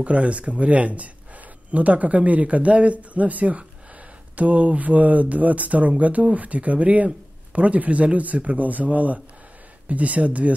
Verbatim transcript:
в украинском варианте. Но так как Америка давит на всех, то в двадцать втором году, в декабре, против резолюции проголосовало пятьдесят две